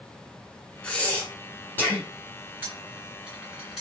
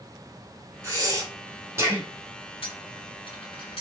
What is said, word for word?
(no speech)